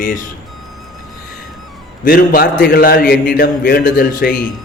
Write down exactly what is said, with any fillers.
வெறும் வார்த்தைகளால் என்னிடம் வேண்டுதல் செய்.